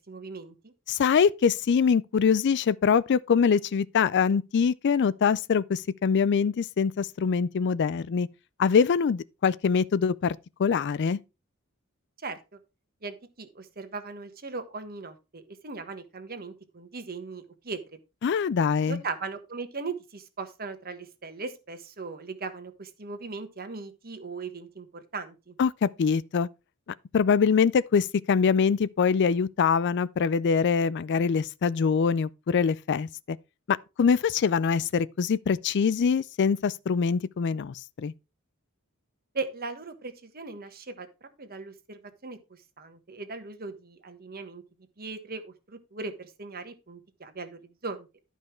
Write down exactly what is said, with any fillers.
questi movimenti? Sai che sì, mi incuriosisce proprio come le civiltà antiche notassero questi cambiamenti senza strumenti moderni. Avevano d- qualche metodo particolare? Certo, gli antichi osservavano il cielo ogni notte e segnavano i cambiamenti con disegni o pietre. Ah, dai. Notavano come i pianeti si spostano tra le stelle e spesso legavano questi movimenti a miti o eventi importanti. Ho capito, ma probabilmente questi cambiamenti poi li aiutavano a prevedere magari le stagioni oppure le feste. Ma come facevano a essere così precisi senza strumenti come i nostri? Beh, la loro precisione nasceva proprio dall'osservazione costante e dall'uso di allineamenti di pietre o strutture per segnare i punti chiave all'orizzonte.